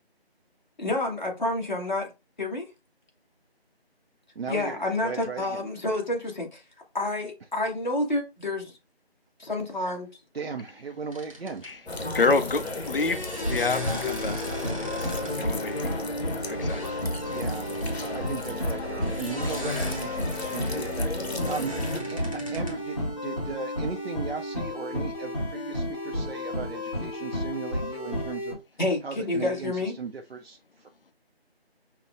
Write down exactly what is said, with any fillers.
No, I'm, I promise you, I'm not. Hear me? No, yeah, I'm not. T- um, so it's interesting. I I know there there's sometimes. Damn, it went away again. Daryl, go leave the app and come back. Fix that. Yeah, I think that's right. Um, Andrew, did, did uh, anything Yasi or any of the previous speakers say about education stimulate you in terms of hey, how can the you guys hear me? System differs?